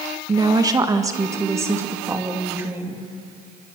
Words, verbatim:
Now I shall ask you to listen to the following dream.